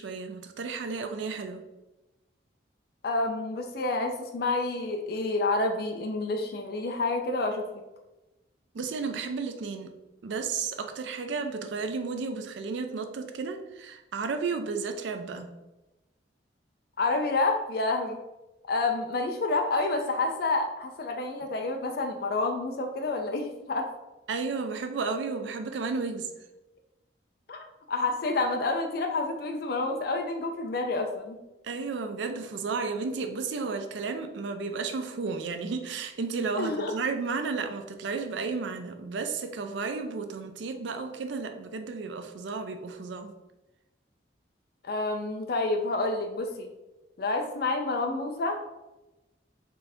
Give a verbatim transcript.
شوية، ما تقترح عليا أغنية حلوة. أم بصي، يعني عايزة تسمعي ايه؟ عربي انجلش يعني اي حاجة كده واشوفلك. بصي أنا بحب الاتنين، بس أكتر حاجة بتغير لي مودي وبتخليني أتنطط كده عربي، وبالذات راب بقى. عربي راب يا لهوي. أم، ماليش في الراب قوي، بس حاسة حاسة الأغاني اللي هتعجبك مثلا مروان موسى وكده ولا ايه؟ مش عارفة. أيوة بحبه قوي، وبحب كمان ويجز. حسيت عامة أول ما انتي راب حسيت ويجز ومروان موسى أوي، اتنين جم في دماغي أصلا. ايوه بجد فظاع يا بنتي. بصي هو الكلام ما بيبقاش مفهوم يعني انتي لو هتطلعي بمعنى، لا ما بتطلعيش بأي معنى، بس كفايب وتنطيط بقى وكده، لا بجد بيبقى فظاع، بيبقوا فظاع. أم طيب هقولك، بصي، لو عايز تسمعي مروان موسى